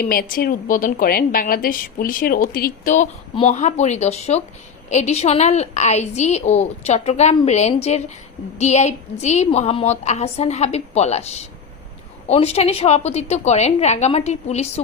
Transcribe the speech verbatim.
ম্যাচের উদ্বোধন করেন বাংলাদেশ পুলিশের অতিরিক্ত মহাপরিদর্শক এডিশনাল আইজি ও চট্টগ্রাম রেঞ্জের ডিআইজি মোহাম্মদ আহসান হাবিব পলাশ। অনুষ্ঠানে সভাপতিত্ব করেন রাঙ্গামাটির পুলিশ